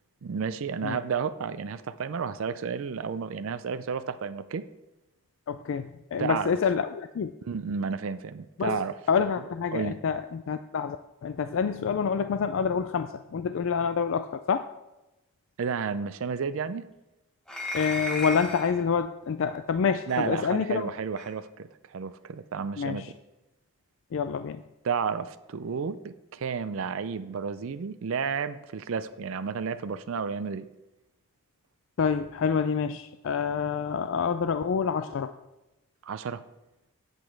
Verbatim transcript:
ماشي، انا مم. هبدا اهو، يعني هفتح تايمر وهسالك سؤال اول ما، يعني هسالك سؤال وافتح تايمر، اوكي؟ اوكي، بس اسال تعرف. الاول اكيد. م- م- ما انا فاهم فاهم بص تعرف. اقول لك على قول حاجه، انت لي. انت لحظه، انت هتسالني سؤال وانا اقول لك مثلا اقدر اقول خمسه، وانت تقول لي لا انا اقدر اقول اكتر، صح؟ ايه ده، هنمشيها مزاد يعني؟ إيه ولا انت عايز اللي هو انت، طب ماشي، لا طب لا، خل- اسالني كده. حلوه حلوه حلوه فكرتك، حلوه فكرتك، تعال نمشيها ماشي، مزاد. يلا بينا. تعرف تقول كام لعيب برازيلي لعب في الكلاسيكو، يعني عامه لعب في برشلونه او ريال مدريد؟ طيب حلوه دي، ماشي، آه اقدر اقول عشرة. عشرة؟